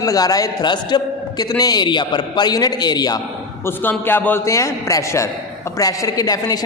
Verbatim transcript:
लगा रहा है थ्रस्ट कितने एरिया पर, पर यूनिट एरिया, उसको हम क्या बोलते हैं, प्रेशर। और प्रेशर की डेफिनेशन